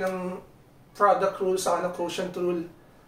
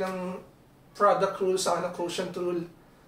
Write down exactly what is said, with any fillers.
ng product rule sa allocation tool